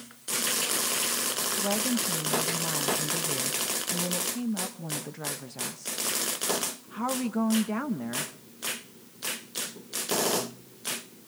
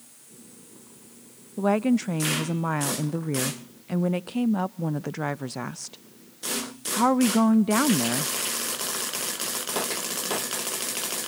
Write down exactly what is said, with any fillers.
The wagon train was a mile in the rear, and when it came up, one of the drivers asked, "How are we going down there?"